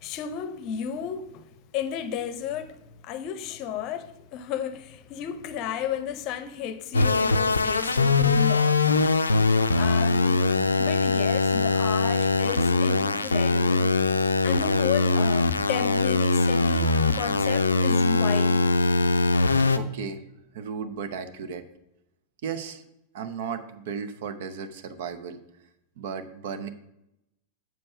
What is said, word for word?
Shubham, you in the desert, are you sure? You cry when the sun hits you in the face for too long. Um, but yes, the art is incredible. And the whole uh, temporary city concept is wild. Okay, rude but accurate. Yes, I'm not built for desert survival, but burning